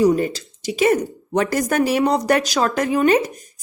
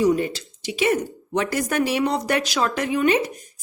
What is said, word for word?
Unit, ठीक है। What is the name of that shorter unit?